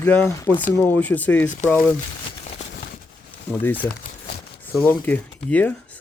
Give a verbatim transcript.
для поціновувачів цієї справи. О, дивіться, соломки є,